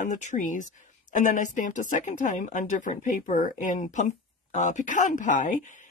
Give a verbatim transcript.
on the trees. And then I stamped a second time on different paper in pump, uh, pecan pie.